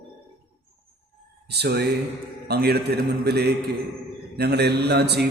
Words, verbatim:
ഈശോയെ, അങ്ങയുടെ തിരുമുൻപിലേക്ക് ഞങ്ങളെല്ലാം